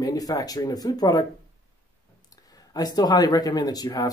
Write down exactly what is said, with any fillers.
manufacturing a food product, I still highly recommend that you have